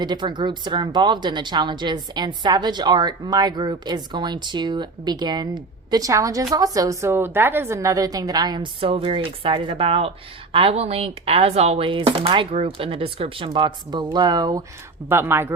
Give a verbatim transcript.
the different groups that are involved in the challenges. And Savage Art, my group, is going to begin the challenges also. So that is another thing that I am so very excited about. I will link, as always, my group in the description box below, but my group